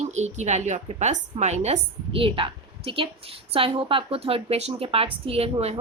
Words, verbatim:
ए की वैल्यू आपके पास minus eight आ गई। ठीक है, सो आई होप आपको थर्ड क्वेश्चन के पार्ट्स क्लियर हुए हों।